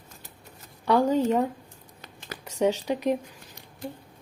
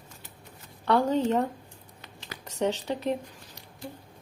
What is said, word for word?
Але я все ж таки